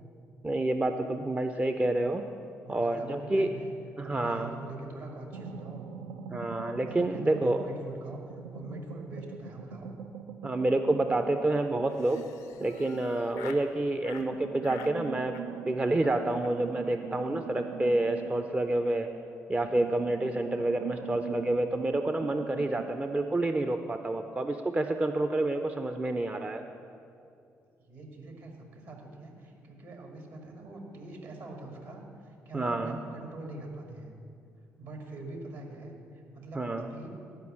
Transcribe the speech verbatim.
नहीं, ये बात तो तुम भाई सही कह रहे हो। और जबकि हाँ, हाँ लेकिन देखो, हाँ मेरे को बताते तो हैं बहुत लोग, लेकिन अ, वही है कि इन मौके पे जाके ना मैं पिघल ही जाता हूँ जब मैं देखता हूँ ना सड़क पे स्टॉल्स लगे हुए, या फिर कम्युनिटी सेंटर वगैरह में स्टॉल्स लगे हुए, तो मेरे को ना मन कर ही जाता है, मैं बिल्कुल ही नहीं रोक पाता हूँ आपको। अब इसको कैसे कंट्रोल करें मेरे को समझ में नहीं आ रहा है। ये चीजें खैर सबके साथ होती हैं, क्योंकि भाई ऑब्वियस बात है ना, वो टेस्ट ऐसा होता है उसका कि हम अपने आप हाँ, को कंट्रोल नहीं कर पाते हैं। बट फिर भी पता है क्या है, मतलब हाँ, अभी